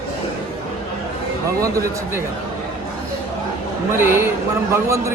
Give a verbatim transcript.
భగవంతుడు ఇచ్చిందే కదా. మరి మనం భగవంతుడి